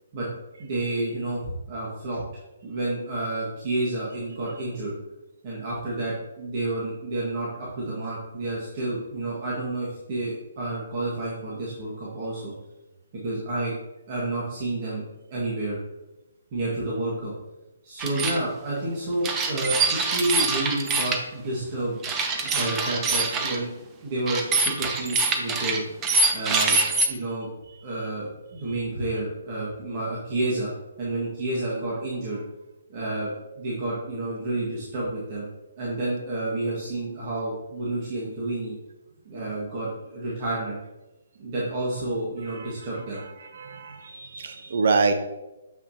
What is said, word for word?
but they, you know, uh, flopped when uh, Chiesa in got injured, and after that they were they are not up to the mark. They are still, you know, I don't know if they are qualifying for this World Cup also, because I am not seeing them anywhere near to the World Cup. So yeah, I think so. Uh, Italy really got disturbed by the fact that when they were super pleased with the, uh, you know, uh, the main player, uh, Ma- Chiesa, and when Chiesa got injured, uh, they got, you know, really disturbed with them. And then uh, we have seen how Bonucci and Chiellini uh, got retirement. That also, you know, disturbed them. Right.